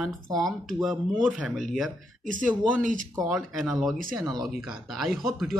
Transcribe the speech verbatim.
transform to a more familiar. इसे one is called analogy से analogy कहा था. I hope video